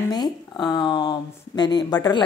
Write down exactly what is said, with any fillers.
में आ, मैंने बटर